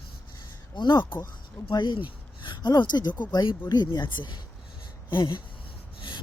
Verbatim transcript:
òun náà kọ́ ogun ayé ni ọlọ́run tó ìjọ kó gba ayé borí èmi àti ẹ̀